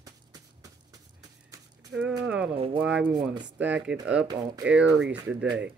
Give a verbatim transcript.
I don't know why we want to stack it up on Aries today.